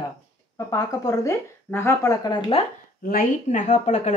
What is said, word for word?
இப்போ பார்க்க போகிறது நகாப்பழ கலரில் லைட் நகாப்பழ கலர்